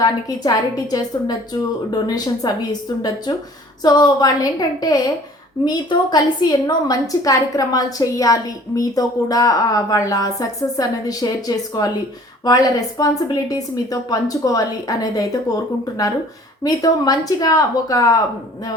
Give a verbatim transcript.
దానికి charity చేస్తుండొచ్చు, donations అవి ఇస్తుండొచ్చు. So వాళ్ళు ఏంటంటే మీతో కలిసి ఎన్నో మంచి కార్యక్రమాలు చెయ్యాలి, మీతో కూడా వాళ్ళ సక్సెస్ అనేది షేర్ చేసుకోవాలి, వాళ్ళ రెస్పాన్సిబిలిటీస్ మీతో పంచుకోవాలి అనేది అయితే కోరుకుంటున్నారు. మీతో మంచిగా ఒక